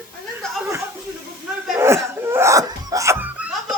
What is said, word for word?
And then the other option was no better.